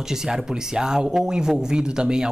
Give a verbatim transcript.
noticiário policial ou envolvido também em